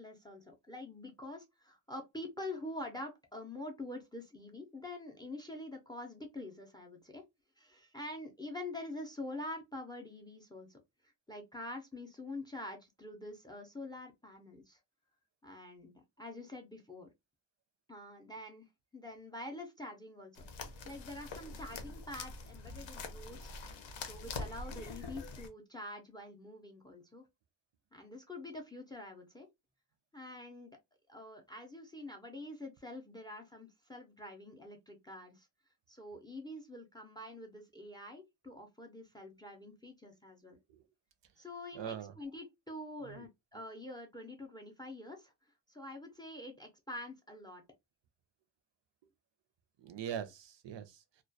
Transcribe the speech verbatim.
less also, like because uh, people who adapt uh, more towards this EV, then initially the cost decreases, I would say. And even there is a solar powered EVs also, like cars may soon charge through this uh, solar panels. And as you said before, uh, then then wireless charging also, like there are some charging pads embedded in roads, so which allow the EVs to charge while moving also. And this could be the future, I would say. And uh, as you see nowadays itself, there are some self-driving electric cars. So E Vs will combine with this A I to offer these self-driving features as well. So in next Uh, twenty to uh, year twenty to twenty-five years, so I would say it expands a lot. yes, yes.